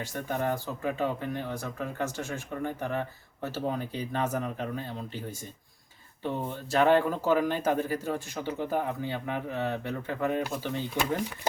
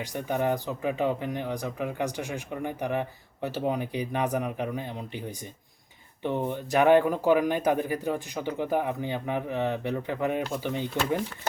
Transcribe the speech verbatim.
আসছে, তারা সফটওয়্যারটা ওপেন সফটওয়্যারের কাজটা শেষ করে নাই, তারা হয়তো বা অনেকেই না জানার কারণে এমনটি হয়েছে। তো যারা এখনও করেন নাই তাদের ক্ষেত্রে হচ্ছে সতর্কতা, আপনি আপনার ব্যালট পেপারে প্রথমে ই করবেন,